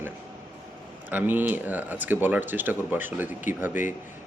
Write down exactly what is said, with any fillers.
আমি আজকে বলার চেষ্টা করব আসলে যে কীভাবে